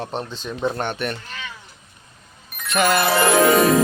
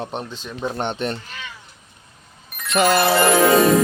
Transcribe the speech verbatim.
Pang December natin. Ciao!